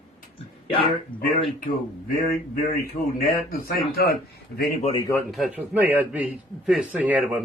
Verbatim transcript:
Yeah. Very, very cool. Very, very cool. Now, at the same time, if anybody got in touch with me, I'd be first thing out of my